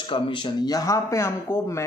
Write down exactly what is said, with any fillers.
Commission. यहाँ पे हमको